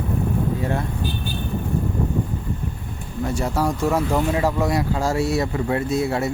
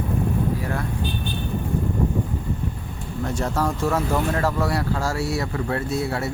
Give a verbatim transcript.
ये रहा। मैं जाता हूँ तुरंत, दो मिनट आप लोग यहाँ खड़ा रहिए या फिर बैठ जाइए गाड़ी में।